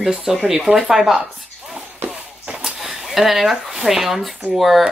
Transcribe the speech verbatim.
Just so pretty for like five bucks. And then I got crayons for